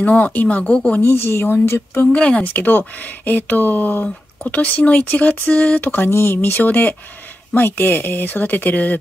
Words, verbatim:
の今ごごにじよんじゅっぷんぐらいなんですけど、えっと、今年のいちがつとかに未生でまいて、えー、育ててる